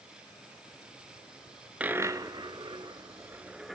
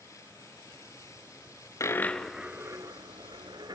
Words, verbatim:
(no speech)